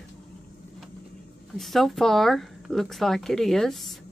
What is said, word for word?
So far, looks like it is.